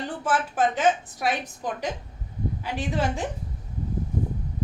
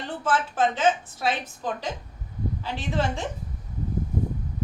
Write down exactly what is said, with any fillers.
பல்லு பார்ட் பாருங்க ஸ்ட்ரைப்ஸ் போட்டு, அண்ட் இது வந்து